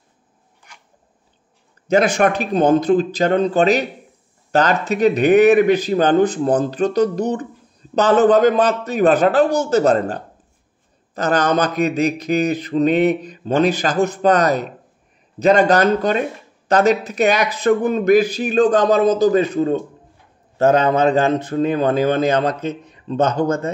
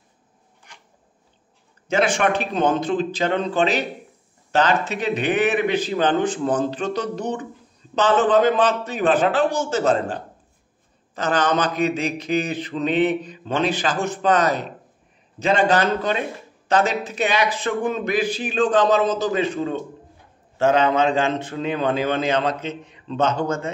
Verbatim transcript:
যারা সঠিক মন্ত্র উচ্চারণ করে তার থেকে ঢের বেশি মানুষ মন্ত্র তো দূর, ভালোভাবে মাতৃভাষাটাও বলতে পারে না। তারা আমাকে দেখে শুনে মনে সাহস পায়। যারা গান করে তাদের থেকে একশো গুণ বেশি লোক আমার মতো বেসুরো। তারা আমার গান শুনে মনে মনে আমাকে বাহবা দেয়।